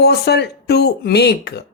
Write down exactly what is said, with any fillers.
Proposal to make